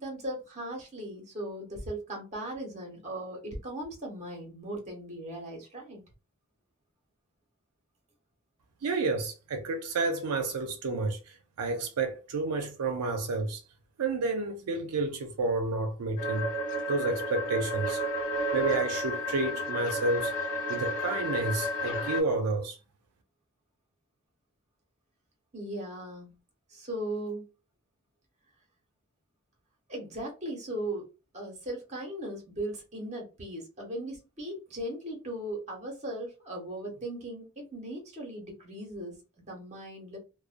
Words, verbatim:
themselves harshly. So the self comparison, uh, it calms the mind more than we realize, right? Yeah, yes, I criticize myself too much. I expect too much from myself and then feel guilty for not meeting those expectations. Maybe I should treat myself with the kindness I give others. Yeah. So exactly. So, uh, self kindness builds inner peace. Uh, when we speak gently to ourselves, uh, overthinking it naturally decreases. The mind